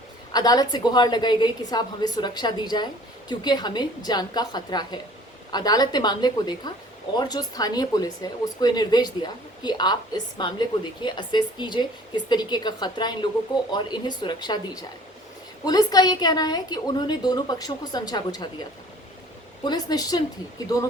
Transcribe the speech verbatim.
अदालत से गुहार लगाई गई कि साहब हमें सुरक्षा दी जाए क्योंकि हमें जान का खतरा है। अदालत ने मामले को देखा और जो स्थानीय पुलिस है उसको ये निर्देश दिया कि आप इस मामले को देखिए, असेस कीजिए किस तरीके का खतरा इन लोगों को और इन्हें सुरक्षा दी जाए। पुलिस का ये कहना है कि उन्होंने दोनों पक्षों को समझा बुझा दिया था। पुलिस निश्चिंत थी कि दोनों